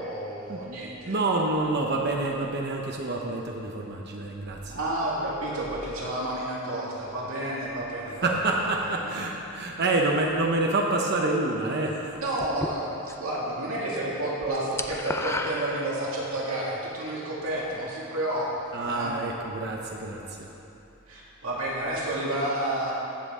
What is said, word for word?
Niente. No, no, no, va bene, va bene anche solo la polenta con i formaggi, dai, grazie. Ah, ho capito perché c'è la manina corta, va bene, va bene. eh, non me, non me ne fa passare una, eh. No, guarda, non è che se porto la forchetta per terra me lo faccio pagare, è tutto nel coperto, non si preoccupa. Ah, ecco, grazie, grazie. Va bene, adesso arriverà